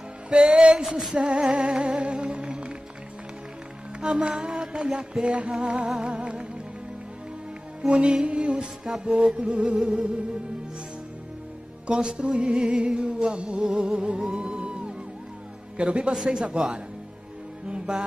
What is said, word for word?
fez o céu, a mata e a terra, uniu os caboclos, construiu o amor. Quero ouvir vocês agora. Um